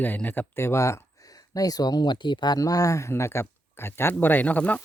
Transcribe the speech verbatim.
เรื่อยนะครับแต่ว่าในสองงวดที่ผ่านมานะครับอาจัดบ่ได้เนาะครับเนาะ